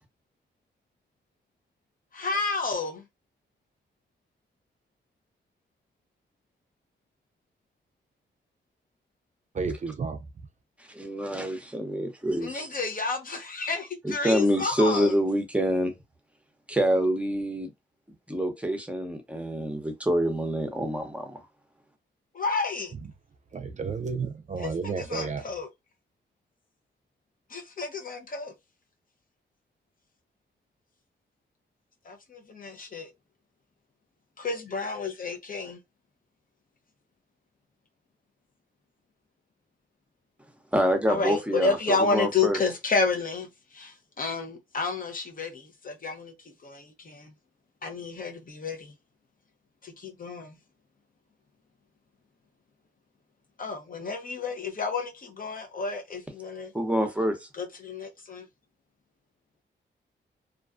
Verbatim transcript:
How? Play his mom. Nah, he sent me a Nigga, y'all play He sent me Scissor the Weeknd, Cali, Location, and Victoria Monet on my mama. Right. Like that. Oh, this you nigga's on that. Coke. This nigga's on coke. Stop sniffing that shit. Chris Brown was A K. All right, I got All right, both of y'all. Whatever y'all want to do, because Carolyn, um, I don't know if she's ready. So if y'all want to keep going, you can. I need her to be ready to keep going. Oh, whenever you're ready. If y'all want to keep going, or if you want to... Who going first? Go to the next one.